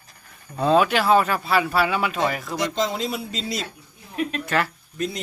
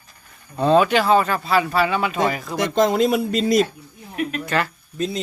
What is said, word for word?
อ๋อที่เฮาถ้าผ่านผ่านแล้วมันถอยคือมันแต่ก่อนวันนี้มันบินหนีบค่ะบินหนีบ